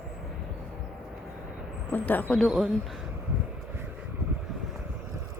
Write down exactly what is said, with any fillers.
Punta ako doon.